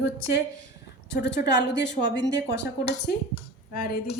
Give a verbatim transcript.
হচ্ছে ছোট ছোট আলু দিয়ে সয়াবিন দিয়ে কষা করেছি। আর এদিকে